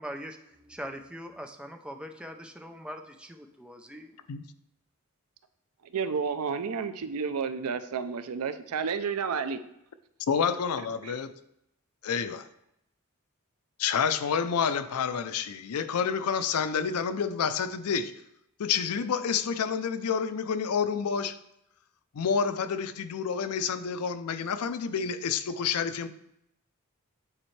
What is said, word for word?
برگشت شریفی و اصلا کاور کرده. چرا اون برات چی بود تو بازی؟ اگه روحانی هم کلید بازی دستم باشه داشت چالش رو میدم علی صحبت کنم قبلت. ایول چشم آقای معلم پرورشی، یه کاری میکنم صندلیت الان بیاد وسط دک. تو چجوری با اسنو کلان داری دیالوگ میکنی؟ آروم باش. معارفت ریختی دور آقای میثم دهقان. مگه نفهمیدی بین اسنوک و شریفی